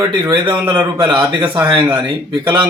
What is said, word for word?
ఇరవై ఐదు వందల రూపాయల ఆర్థిక సహాయం కానీ, వికలాంగులకు